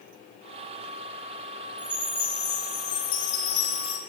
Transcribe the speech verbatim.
(no speech)